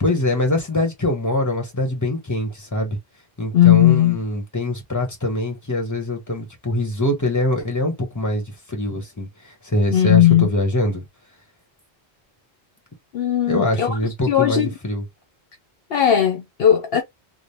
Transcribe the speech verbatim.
Pois é, mas a cidade que eu moro é uma cidade bem quente, sabe? Uhum. Então, tem uns pratos também que às vezes eu tomo, tipo, o risoto, ele é, ele é um pouco mais de frio, assim. Você acha que eu tô Uhum. viajando? Eu Hum, eu acho, ele é um acho que pouquinho mais de hoje frio. é. Eu,